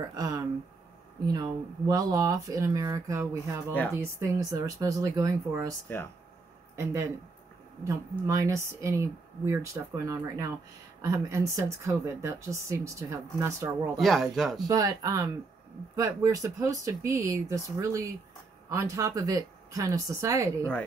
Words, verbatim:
um, you know, well off in America. We have all yeah. these things that are supposedly going for us. Yeah. And then, you know, minus any weird stuff going on right now. Um, and since COVID, that just seems to have messed our world up. Yeah, it does. But, um, but we're supposed to be this really on top of it kind of society. Right.